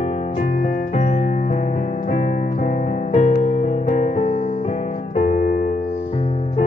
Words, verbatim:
(no speech)